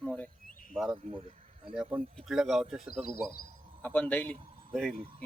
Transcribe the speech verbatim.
मोरे. भारत मोरे. आणि आपण कुठल्या गावच्या शेतात उभा आहोत? आपण दैली. दैली.